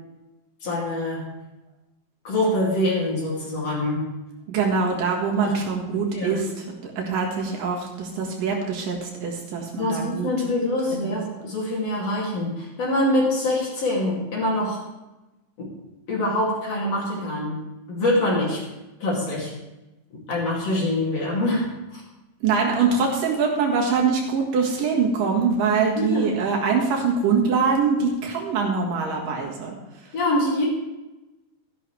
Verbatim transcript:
seine Gruppe wählen sozusagen. Genau, da, wo man schon gut Ja. ist, t tatsächlich auch, dass das wertgeschätzt ist, dass man da Das ist gut natürlich drin lustig, ja, ist. so viel mehr erreichen. Wenn man mit sechzehn immer noch überhaupt keine Mathe kann, wird man nicht plötzlich ein Mathe-Genie werden. Nein, und trotzdem wird man wahrscheinlich gut durchs Leben kommen, weil die äh, einfachen Grundlagen, die kann man normalerweise. Ja, und die